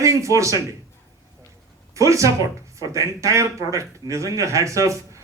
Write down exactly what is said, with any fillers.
Driving force అండి. Full support for the entire product. నిజంగా hats off